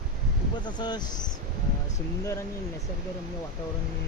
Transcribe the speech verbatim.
खूपच असं सुंदर आणि निसर्गरम्य वातावरण